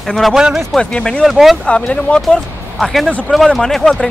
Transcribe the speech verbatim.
Enhorabuena, Luis, pues bienvenido al Bolt, a Milenio Motors. Agenden su prueba de manejo al treinta